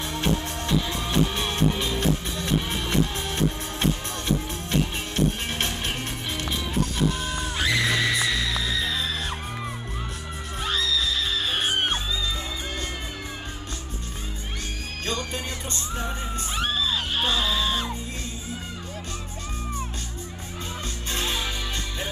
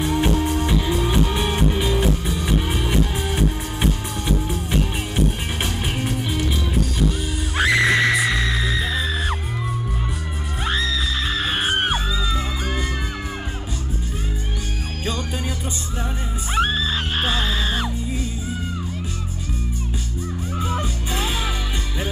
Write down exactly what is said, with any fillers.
Yo tenía otros planes para mí.